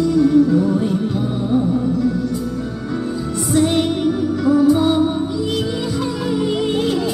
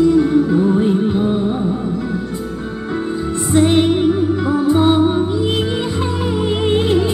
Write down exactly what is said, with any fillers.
ngồi mơ xinh